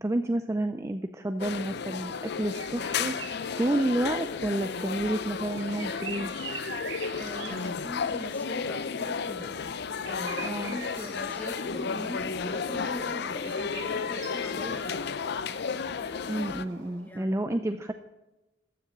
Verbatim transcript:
طب أنتِ مثلًا إيه بتفضّلي مثلًا الأكل الصحّي طول الوقت والّا بتعملي لِك مثلًا يوم free؟ آآ عادي باكل أكل صحّي بس آآ آه. مش الأكلات اللي هي المُعلّبة والحاجات اللي هي فيها سُكّر دي لأ. إمم، إمم، إمم. اللي هو يعني أنتِ بتخ